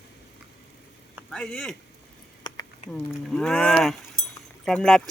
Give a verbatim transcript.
ไปดิสำหรับ